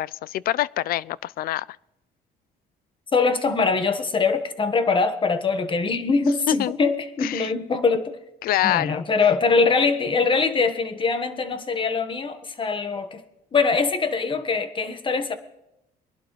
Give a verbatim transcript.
esfuerzo. Si perdés, perdés, no pasa nada. Solo estos maravillosos cerebros que están preparados para todo lo que viene, así que no importa. No, no, Claro. pero, pero el reality, el reality definitivamente no sería lo mío, salvo que... Bueno, ese que te digo que, que es estar encerrado